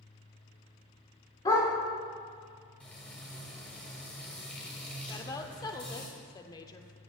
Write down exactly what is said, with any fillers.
That about settles it, said Major